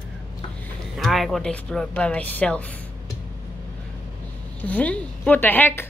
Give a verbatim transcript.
Now I got to explore it by myself. Mm-hmm. What the heck?